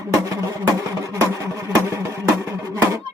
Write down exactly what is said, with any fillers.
(no speech)